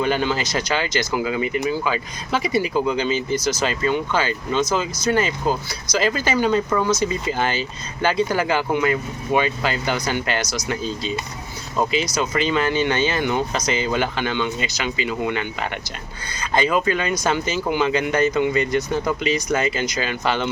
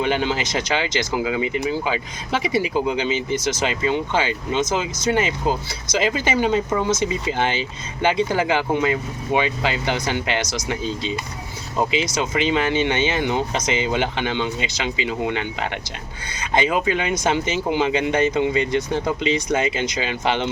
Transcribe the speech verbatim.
Wala namang extra charges kung gagamitin mo yung card. Bakit hindi ko gagamitin so swipe yung card, no? So swipe ko. So every time na may promo si B P I, lagi talaga akong may worth five thousand pesos na i-gift. Okay, so free money na yan, no? Kasi wala ka namang extra pinuhunan para dyan. I hope you learned something. Kung maganda itong videos na to, please like and share and follow